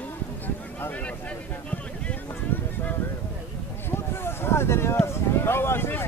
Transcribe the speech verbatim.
شو ترى بس هذا يا بس